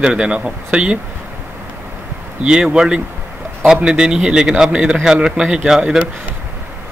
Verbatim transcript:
इधर देना हो, सही है। ये वर्डिंग आपने देनी है, लेकिन आपने इधर ख्याल रखना है क्या, इधर